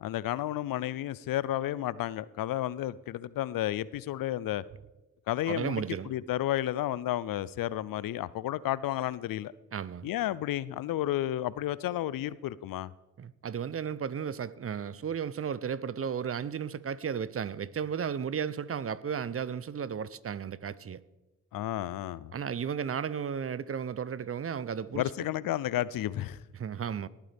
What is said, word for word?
அந்த கணவனும் மனைவியும் சேர்றவே மாட்டாங்க. கதை வந்து கிட்டத்தட்ட அந்த எபிசோடே அந்த கதையே உடனே முடிஞ்சிரும். முடிக்கக்கூடிய தருவாயில தான் வந்து அவங்க சேர்ற மாரி, அப்ப கூட காட்டுவாங்களான்னு தெரியல. ஆமா. ஏன் அப்படி? அந்த ஒரு அப்படி வச்சா தான் ஒரு ஈர்ப்பு இருக்குமா? ம். அது வந்து என்னன்னு பார்த்தீங்கன்னா, இந்த சத் அ சூரியவம்சம்னு ஒரு திரைப்படத்தில ஒரு ஐந்து நிமிஷம் காட்சி அத வச்சாங்க. வச்சம்போது அது முடியாதுன்னு சொல்லிட்டு அவங்க அப்பவே ஐந்தாவது நிமிஷத்தில அத உடைச்சுட்டாங்க அந்த காட்சிய. ஆ, ஆ. ஆனா இவங்க நாடகம் எடுக்கிறவங்க, தொடர் எடுக்கிறவங்க அவங்க அத வருஷ புடிச்சுட்டு கணக்கா அந்த காட்சிக்கு ஆமா.